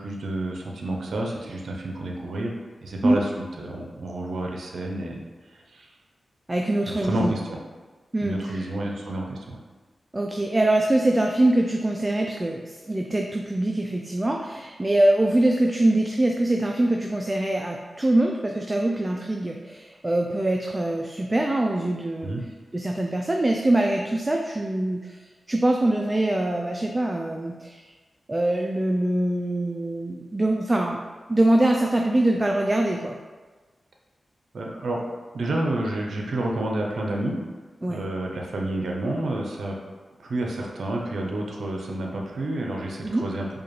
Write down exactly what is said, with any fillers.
plus de sentiments que ça, c'était juste un film pour découvrir et c'est par la Mmh. suite, heu, on on revoit les scènes et Avec une on autre se remet en vision. question. Une Mmh. autre vision et on se remet en question, ouais. OK et alors est-ce que c'est un film que tu conseillerais parce que s il est peut-être tout public effectivement, mais heu, au vu de ce que tu me décris, est-ce que c'est un film que tu conseillerais à tout le monde? Parce que je t'avoue que l'intrigue, heu, peut être, heu, super, hein, aux yeux de Mmh mh. de certaines personnes, mais est-ce que malgré tout ça, tu tu penses qu'on devrait, heu, bah, je sais pas, hem, heu, le le de enfin, demander à un certain public de ne pas le regarder, quoi? Bah, alors déjà, heu, j'ai j'ai pu le recommander à plein d'amis, Ouais. heu, de la famille également, heu, ça a plu à certains et puis à d'autres, heu, ça n'a pas plu et alors j'ai essayé de Mmh mh. creuser un peu